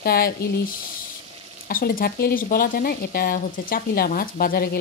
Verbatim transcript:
ঝাটকা ইলিশ আসলে ঝাটকা ইলিশ বলা যায় না, এটা হচ্ছে চাপিলা মাছ। বাজারে গেলে